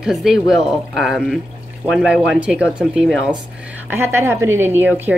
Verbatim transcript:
because they will um, one by one take out some females. I had that happen in a Neocare